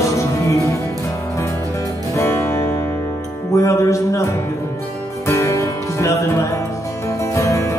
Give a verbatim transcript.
Well, there's nothing good, 'cause nothing lasts.